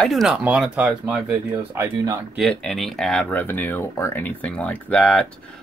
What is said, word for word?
I do not monetize my videos. I do not get any ad revenue or anything like that.